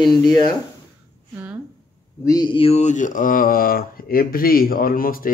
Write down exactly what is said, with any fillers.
India, hmm? we use uh, every almost